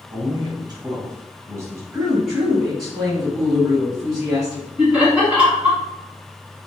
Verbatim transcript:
Only at twelve was this. True, true, exclaimed the Boolooroo enthusiastically.